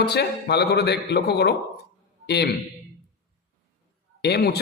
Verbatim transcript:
হচ্ছে ভালো করে দেখ লক্ষ্য করো এম এম